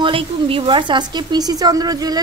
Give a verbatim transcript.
আসসালামু আলাইকুম ভিউয়ার্স, আজকে পিসি চন্দ্র জুয়েলার্স